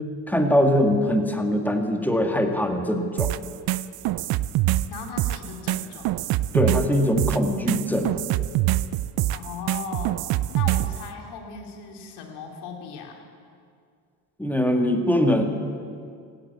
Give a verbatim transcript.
看到这种很长的单字就会害怕的症状。然后它是一个症状。对，它是一种恐惧症。哦，那我猜后面是什么 phobia？那你不能